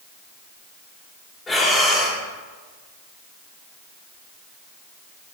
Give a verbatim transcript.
(no speech)